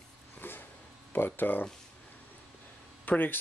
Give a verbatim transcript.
But uh, pretty excited.